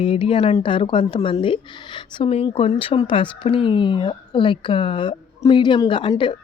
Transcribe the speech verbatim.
వేడి అని అంటారు కొంతమంది. సో మేము కొంచెం పసుపుని లైక్ మీడియంగా అంటే